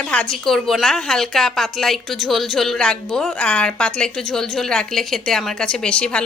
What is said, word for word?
ভাজি করব না, হালকা পাতলা একটু ঝোল ঝোল রাখবো। আর পাতলা একটু ঝোল ঝোল রাখলে খেতে আমার কাছে বেশি ভালো